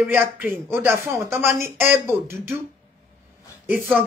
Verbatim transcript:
area cream ó dá fún àwọn tó bá ní elbow dúdú. It's on